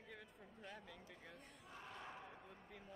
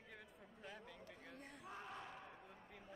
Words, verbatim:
Give it for grabbing because yeah. It would be more